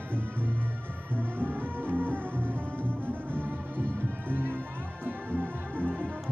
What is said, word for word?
(no speech)